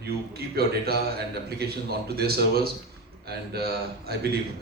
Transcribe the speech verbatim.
You keep your data and applications onto their servers, and uh, I believe